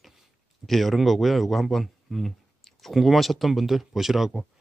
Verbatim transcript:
이렇게 열은 거고요. 요거 한번 음, 궁금하셨던 분들 보시라고